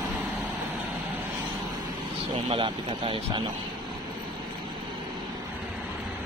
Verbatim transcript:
So malapit na tayo sa ano